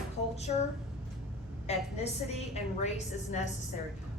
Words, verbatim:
culture, ethnicity, and race is necessary.